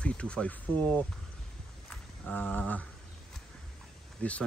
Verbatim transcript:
P two five four. Uh, this one